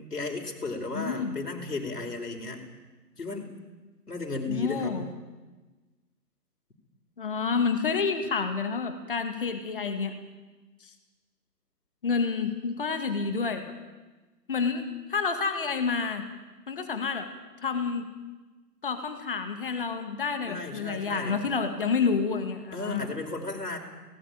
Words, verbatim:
เอ ไอ Expert หรือว่าไปนั่งเทรน เอ ไอ อะไรอย่างเงี้ยคิดว่าน่าจะเงินดีด้วยครับอ๋อมันเคยได้ยินข่าวกันนะคะแบบการเทรน เอ ไอ เงี้ยเงินก็น่าจะดีด้วยเหมือนถ้าเราสร้าง เอ ไอ มามันก็สามารถแบบทำตอบคำถามแทนเราได้ในหลายอย่างแล้วที่เรายังไม่รู้อย่างเงี้ยเอออาจจะเป็นคนพัฒนา